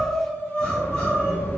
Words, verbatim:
(no speech)